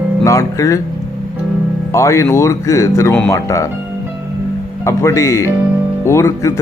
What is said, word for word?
நாட்கள் ஆயின் ஊருக்கு திரும்ப மாட்டார். அப்படி ஊருக்கு